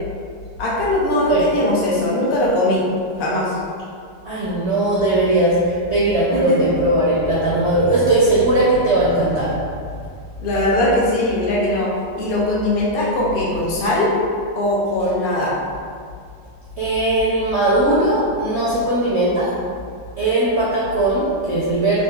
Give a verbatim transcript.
Acá no, no, no tenemos eso, nunca lo comí, jamás. Ay, no deberías venir a Colombia a probar el plátano maduro. Estoy segura que te va a encantar. La verdad que sí, mira que no. ¿Y lo condimentas con qué? ¿Con sal o con nada? El maduro no se condimenta. El patacón, que es el verde,